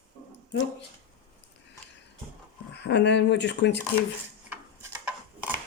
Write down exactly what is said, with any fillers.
Ну, а на мочиш кончиків